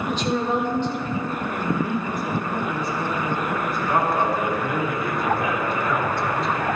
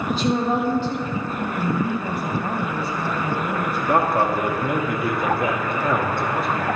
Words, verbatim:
But you were welcome to. Dock called the community to that account.